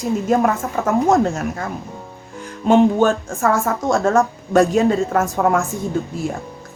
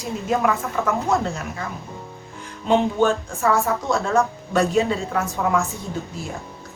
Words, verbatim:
sini dia merasa pertemuan dengan kamu membuat salah satu adalah bagian dari transformasi hidup dia.